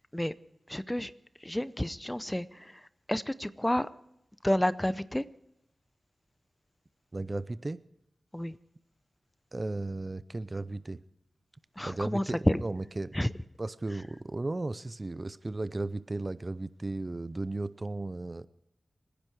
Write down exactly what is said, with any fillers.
Mais ce que j- j'ai une question, c'est est-ce que tu crois dans la gravité? La gravité? Oui. Euh, quelle gravité? La Comment ça, gravité, quel? non, mais que- parce que, oh non, si, si, est-ce que la gravité, la gravité euh, de Newton, euh,